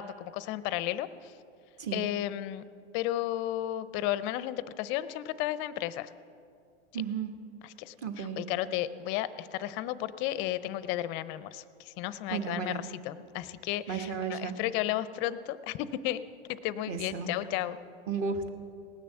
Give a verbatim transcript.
como cosas en paralelo. Sí. Eh, pero, pero al menos la interpretación siempre a través de empresas. Sí. Uh-huh. Así que eso. Okay. Oye, Caro, te voy a estar dejando porque eh, tengo que ir a terminar mi almuerzo, que si no se me va a quedar mi arrocito. Así que vaya, vaya. Bueno, espero que hablemos pronto. Que esté muy eso. Bien. Chao, chao. Un gusto.